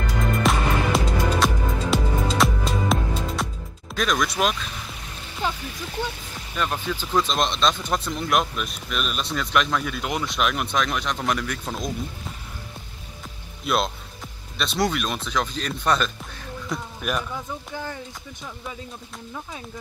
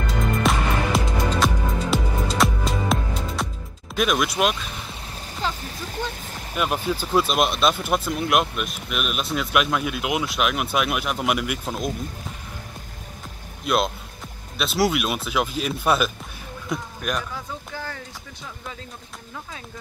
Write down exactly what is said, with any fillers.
Geht der Witchwalk? War viel zu kurz. Ja, war viel zu kurz, aber dafür trotzdem unglaublich. Wir lassen jetzt gleich mal hier die Drohne steigen und zeigen euch einfach mal den Weg von oben. Ja, der Smoothie lohnt sich auf jeden Fall. Ja. Der war so geil. Ich bin schon am Überlegen, ob ich mir noch einen gönne.